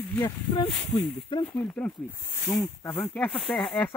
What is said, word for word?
dias tranquilos, tranquilo, tranquilo. Então, tá vendo que essa terra, essa